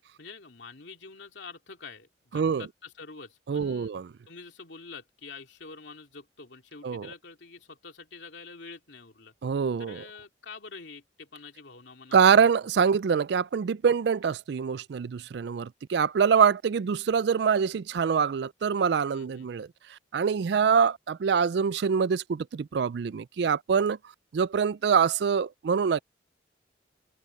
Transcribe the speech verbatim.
म्हणजे नाही का मानवी जीवनाचा अर्थ काय? जगतात हं. तर सर्वच. पण हो. तुम्ही जसं बोललात, की आयुष्यभर माणूस जगतो, पण शेवटी हो. त्याला कळतं, की स्वतःसाठी जगायला वेळच नाही उरला. हो, तर हो. अ, का बरं ही एकटेपणाची भावना मनात कारण निर्माण होते? सांगितलं ना, की आपण डिपेंडंट असतो इमोशनली दुसऱ्यांवरती, की आपल्याला वाटतं, की दुसरा जर माझ्याशी छान वागला, तर मला हं, आनंद हं. मिळेल. आणि ह्या आपल्या अझम्पशनमध्येच कुठेतरी प्रॉब्लेम आहे, की आपण जोपर्यंत असं म्हणू ना